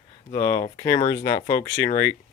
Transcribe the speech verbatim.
the camera's not focusing right.